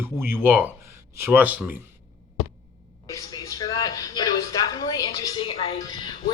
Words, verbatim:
who you are. Trust me. Space for that, yeah. But it was definitely interesting, and I